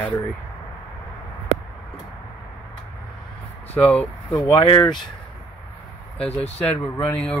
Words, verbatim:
battery. So the wires, as I said, we're running over